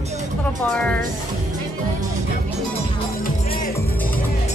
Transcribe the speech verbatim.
Little bar.